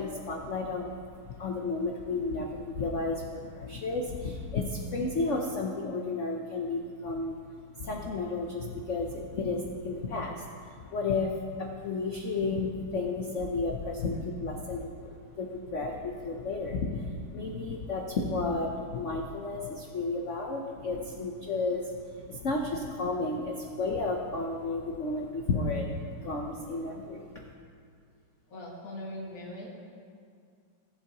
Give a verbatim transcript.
spotlight on, on the moment we never realize were precious. It's crazy how something ordinary can become sentimental just because it is in the past. What if appreciating things in the present could lessen the regret we feel later? Maybe that's what mindfulness is really about. It's just it's not just calming, it's way of honoring the moment before it becomes a memory. Well, honoring memory